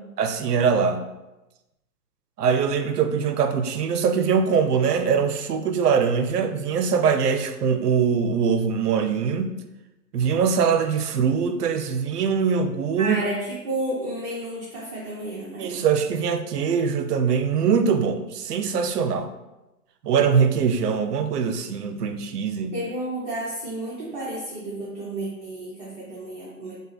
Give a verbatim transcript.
Assim era lá. Aí eu lembro que eu pedi um cappuccino, só que vinha um combo, né? Era um suco de laranja, vinha essa baguete com o, o ovo molinho, vinha uma salada de frutas, vinha um Ah, iogurte. era tipo um menu de café da manhã, né? Isso, acho que vinha queijo também, muito bom, sensacional. Ou era um requeijão, alguma coisa assim, um cream cheese. Teve um lugar assim muito parecido que eu tomei café da manhã com